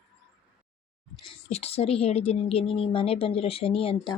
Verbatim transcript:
ಎಷ್ಟು ಸರಿ ಹೇಳಿದೆ ನಿನಗೆ ನೀನು ಈ ಮನೆ ಬಂದಿರೋ ಶನಿ ಅಂತ.